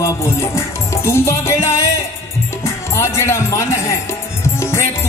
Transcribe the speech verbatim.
बोले तुम्बा केड़ा है आ जेड़ा मन है